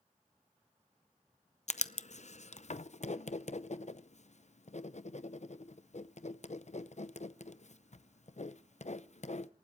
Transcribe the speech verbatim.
(no speech)